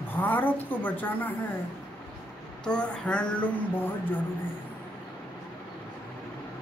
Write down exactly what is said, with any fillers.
भारत को बचाना है तो हैंडलूम बहुत ज़रूरी है।